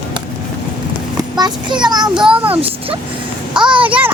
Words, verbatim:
Başka zaman doğmamıştım. O yüzden